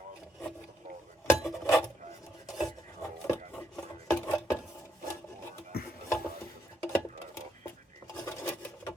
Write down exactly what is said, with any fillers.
(no speech)